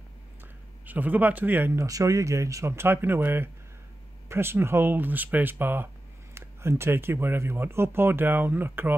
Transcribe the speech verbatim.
So if we go back to the end, I'll show you again. So I'm typing away, press and hold the space bar and take it wherever you want, up or down, across.